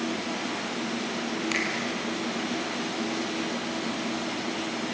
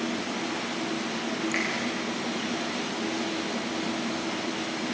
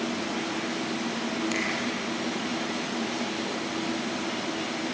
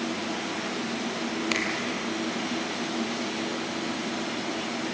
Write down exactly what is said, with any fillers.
(no speech)